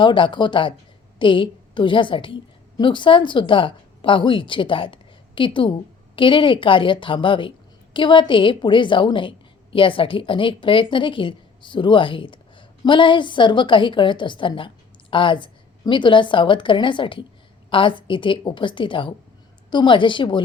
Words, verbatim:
भाव दाखवतात ते तुझ्यासाठी नुकसानसुद्धा पाहू इच्छितात की तू केलेले कार्य थांबावे किंवा ते पुढे जाऊ नये यासाठी अनेक प्रयत्न देखील सुरू आहेत. मला हे सर्व काही कळत असताना आज मी तुला सावध करण्यासाठी आज इथे उपस्थित आहो. तू माझ्याशी बोल